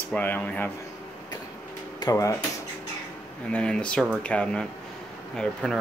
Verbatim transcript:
That's why I only have coax. And then in the server cabinet, I have a printer